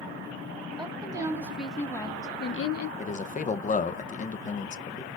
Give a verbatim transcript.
Up and down, graffiti right, then in and... It is a fatal blow at the independence of the